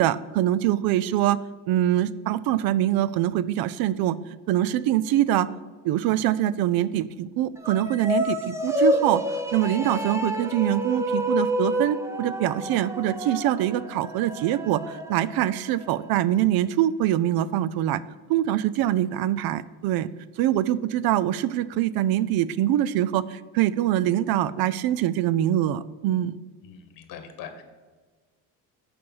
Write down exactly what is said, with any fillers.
的，可能就会说，嗯，放放出来名额可能会比较慎重，可能是定期的，比如说像现在这种年底评估，可能会在年底评估之后，那么领导层会根据员工评估的得分或者表现或者绩效的一个考核的结果来看，是否在明年年初会有名额放出来，通常是这样的一个安排。对，所以我就不知道我是不是可以在年底评估的时候，可以跟我的领导来申请这个名额。嗯。嗯，明白明白。